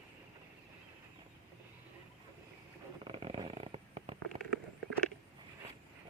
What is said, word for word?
(no speech)